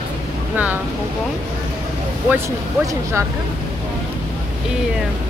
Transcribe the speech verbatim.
на Хонконг. Очень-очень жарко. И